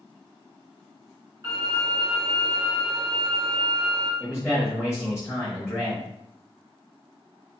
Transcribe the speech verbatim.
It was better than wasting his time in dread.